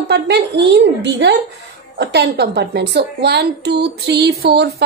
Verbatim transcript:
compartment in bigger ten compartments. So one, two, three, four, five.